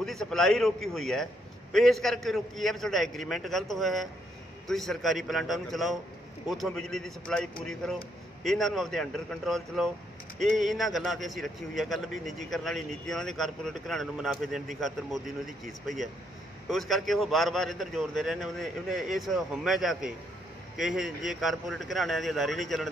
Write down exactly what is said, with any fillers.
ਉਹਦੀ ਸਪਲਾਈ ਰੋਕੀ ਹੋਈ ਹੈ, ਇਸ ਕਰਕੇ ਰੋਕੀ ਹੈ ਵੀ ਤੁਹਾਡਾ ਐਗਰੀਮੈਂਟ ਗਲਤ ਹੋਇਆ ਹੈ। ਤੁਸੀਂ ਸਰਕਾਰੀ ਪਲਾਂਟਾਂ ਨੂੰ ਚਲਾਓ, ਉੱਥੋਂ ਬਿਜਲੀ ਦੀ ਸਪਲਾਈ ਪੂਰੀ ਕਰੋ, ਇਹਨਾਂ ਨੂੰ ਆਪਦੇ ਅੰਡਰ ਕੰਟਰੋਲ ਚਲਾਓ। ਇਹ ਇਹਨਾਂ ਗੱਲਾਂ 'ਤੇ ਅਸੀਂ ਰੱਖੀ ਹੋਈ ਹੈ ਗੱਲ ਵੀ ਨਿੱਜੀਕਰਨ ਵਾਲੀ ਨੀਤੀ ਉਹਨਾਂ ਦੇ ਕਾਰਪੋਰੇਟ ਘਰਾਣੇ ਨੂੰ ਮੁਨਾਫੇ ਦੇਣ ਦੀ ਖਾਤਰ ਮੋਦੀ ਨੂੰ ਇਹਦੀ ਚੀਜ਼ ਪਈ ਹੈ। ਉਸ ਕਰਕੇ ਉਹ ਬਾਰ-ਬਾਰ ਇੱਧਰ ਜ਼ੋਰ ਦੇ ਰਹੇ ਨੇ। ਉਹਨੇ ਉਹਨੇ ਇਸ ਹਉਮੈ ਜਾ ਕੇ ਕਿ ਇਹ ਜੇ ਕਾਰਪੋਰੇਟ ਘਰਾਣਿਆਂ ਦੇ ਅਦਾਰੇ ਨਹੀਂ ਚੱਲਣ